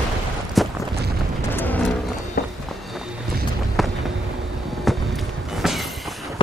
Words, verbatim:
(no speech)